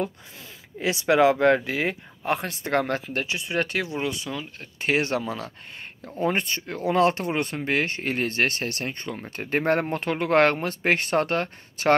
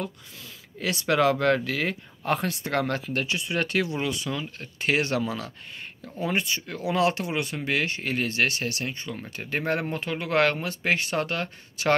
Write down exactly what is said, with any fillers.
S bərabərdir. Axın istiqamətindəki sürəti vurulsun T zamana. on üç, on altı vurulsun beş eləyəcək səksən kilometr. Deməli, motorlu qayığımız beş saata